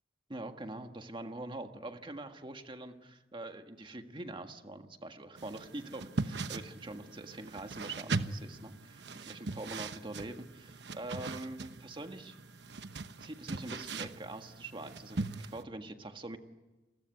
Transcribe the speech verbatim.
Ja, genau, da sind wir im hohen Alter. Aber ich kann mir auch vorstellen, äh, in die Philippinen auszuwandern, zum Beispiel. Ich war noch nie da, da würde ich schon noch zuerst hinreisen, wahrscheinlich, wie es ist, ne? Vielleicht ein paar Monate da leben. Ähm, persönlich zieht es mich so ein bisschen weg aus der Schweiz. Also gerade wenn ich jetzt auch so mit